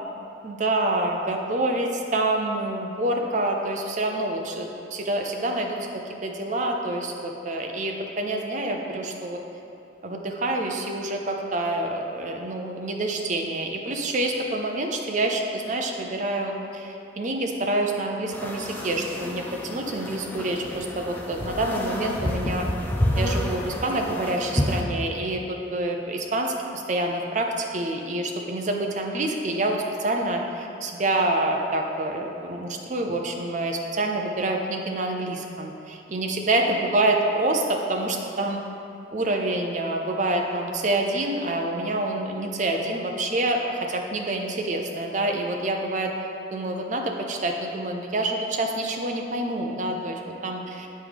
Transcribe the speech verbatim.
Да, готовить там, уборка, то есть всё равно лучше всегда всегда найдутся какие-то дела. То есть вот, э, и под конец дня я говорю, что вот выдыхаюсь и уже как-то, э, ну, не до чтения. И плюс еще есть такой момент, что я еще, ты знаешь, выбираю книги, стараюсь на английском языке, чтобы мне подтянуть английскую речь. Просто вот на данный момент у меня я живу в испаноговорящей стране, и тут, э, испанский постоянно в практике. И чтобы не забыть английский, я вот специально себя так, э, муштрую, в общем, э, специально выбираю книги на английском. И не всегда это бывает просто, потому что там уровень, э, бывает, ну, С один, а у меня он не С один вообще, хотя книга интересная, да. И вот я, бывает, думаю, вот надо почитать, но думаю, ну я же вот щас ничего не пойму, да, то есть вот там